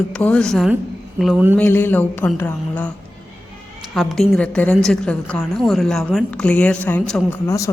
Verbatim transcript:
person உங்களை உண்மையிலே love பண்ணுறாங்களா அப்படிங்கிற தெரிஞ்சுக்கிறதுக்கான ஒரு லெவன் கிளியர் சைன்ஸ் உங்களுக்கு நான்